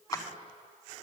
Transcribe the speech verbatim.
(no speech)